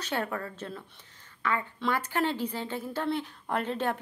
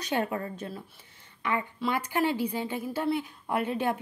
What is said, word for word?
Share করার জন্য। আর মাঝখানে ডিজাইনটা কিন্তু আমি অলরেডি